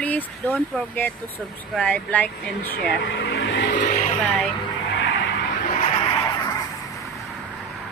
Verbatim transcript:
Please don't forget to subscribe, like, and share. Bye-bye.